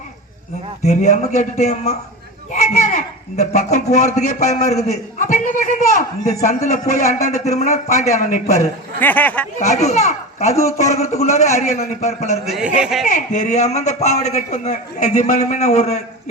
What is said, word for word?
தெரியாம கேட்டுட்டேன்மா. இந்த பக்கம் போறதுக்கே பயமா இருக்குது. இந்த சந்தில போய் அண்டாண்ட திரும்பினா பாண்டி அண்ணன் நிப்பாரு. கது கதவு திறக்கிறதுக்குள்ளாரே அரியண்ணன் நிப்பாரு போல இருக்கு. தெரியாம இந்த பாவாடை கட்டு வந்தேன். நிஜமாலுமே நான் ஒரு